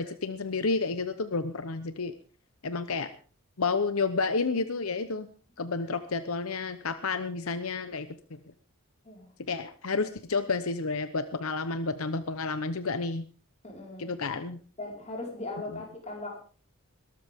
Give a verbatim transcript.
budgeting sendiri kayak gitu tuh belum pernah, jadi emang kayak mau nyobain gitu ya, itu kebentrok jadwalnya kapan bisanya kayak gitu gitu. Jadi kayak harus dicoba sih sebenarnya buat pengalaman, buat tambah pengalaman juga nih. Mm-hmm. Gitu kan, dan harus dialokasikan waktu